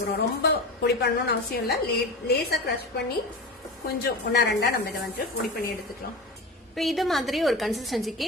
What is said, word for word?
ரொம்ப பொடி பண்ணணும்னு அவசியம் இல்ல, லேசா கிரஷ் பண்ணி கொஞ்சம் ஒன்னா ரெண்டா நம்ம இதை வந்து பொடி பண்ணி எடுத்துக்கலாம். இப்போ இது மாதிரி ஒரு கன்சிஸ்டன்சிக்கு